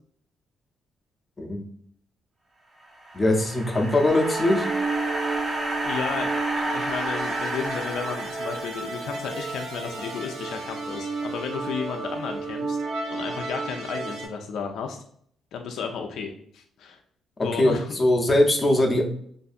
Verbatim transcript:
Mhm. Ja, ist es im Kampf aber nützlich? Ja, ich meine, in dem Sinne, wenn man zum Beispiel, du, du kannst halt nicht kämpfen, wenn das ein egoistischer Kampf ist. Aber wenn du für jemanden anderen kämpfst und einfach gar kein Eigeninteresse daran hast, dann bist du einfach O P. So, Okay, so selbstloser die